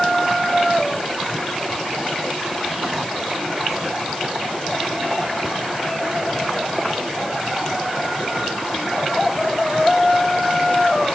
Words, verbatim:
(no speech)